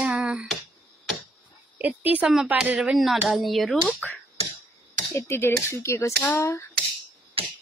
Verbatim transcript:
यतिसम्म पारेर पनि नढल्ने यो रुख यति धेरै सुकेको छ।